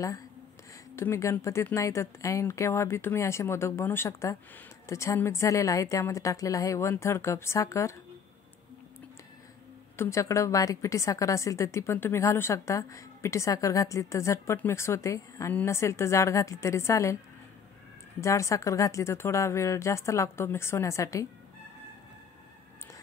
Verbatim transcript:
तुम्ही गणपतीत नाही तर ऐन केव्हा बी तुम्ही असे मोदक बनवू शकता। तर छान मिक्स झालेला आहे। त्यामध्ये टाकलेला आहे वन थर्ड कप साखर। तुमच्याकडे बारीक पिठी साखर असेल तर ती पण तुम्ही घालू शकता। पिठी साखर घातली तर झटपट मिक्स होते आणि नसेल तर जाड घातली तरी चालेल। जाड साखर घातली तर थोडा वेळ जास्त लागतो मिक्स होण्यासाठी।